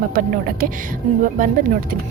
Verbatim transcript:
ಅಪ್ಪನ ನೋಡೋಕ್ಕೆ ಬಂದ್ಬಿಟ್ಟು ನೋಡ್ತೀನಿ.